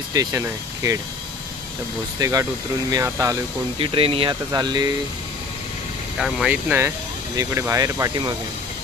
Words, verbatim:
Station आहे खेड. तर भोसले घाट उतरून मी आता आलोय. कोणती ट्रेन ही आता चालली काय माहीत नाही. मी इकडे बाहेर पाठीमागे